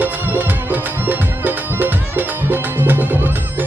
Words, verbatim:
(no speech)